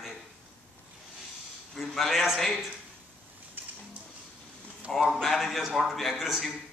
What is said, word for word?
Will Malaya say it? All managers want to be aggressive.